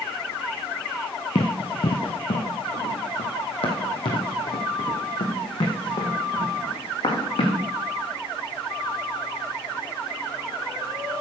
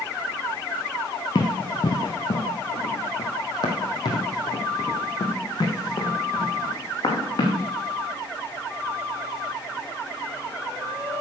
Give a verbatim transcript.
(no speech)